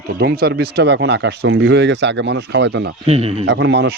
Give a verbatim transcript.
তো ধুমচার বীজটাও এখন আকাশচুম্বী হয়ে গেছে, আগে মানুষ খাওয়াইতো না, এখন মানুষ